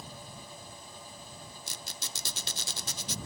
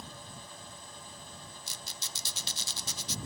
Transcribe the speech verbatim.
(no speech)